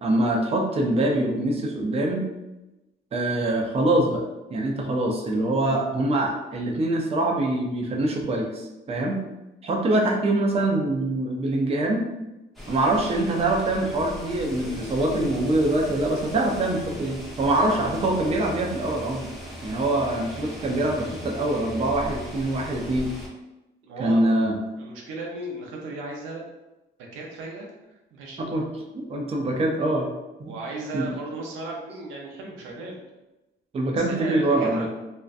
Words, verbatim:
اما تحط مبابي وفينيسيوس قدام، آه خلاص بقى، يعني انت خلاص اللي هو هما الاثنين الصراحه بي بيفنشوا كويس، فاهم؟ تحط بقى تحتيهم مثلا بلينجهام. ما اعرفش انت هتعرف تعمل الحوار دي الاصابات اللي موجوده دلوقتي ولا لا، بس هتعرف تعمل الفكره دي. هو ما اعرفش على فكره، هو كان بيلعب بيها في الاول اه، يعني هو انشيلوتي كان بيلعب في الخطه الاول اربعة واحد اتنين واحد اتنين. ما هو كان المشكله يا ابني ان الخطه دي عايزه باكات فايقه. ماشي. انتوا الباكات اه. وعايزه برضه نص ملعب يكون يعني حلو شغال. بس الباكات هي بتجري لورا على الفكره. الفكره.